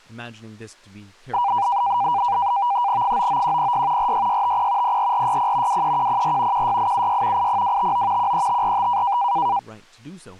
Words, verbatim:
imagining this to be characteristically military, and questioned him with an important air, as if considering the general progress of affairs and approving and disapproving with full right to do so.